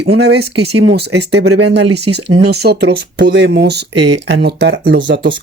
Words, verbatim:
Una vez que hicimos este breve análisis, nosotros podemos eh, anotar los datos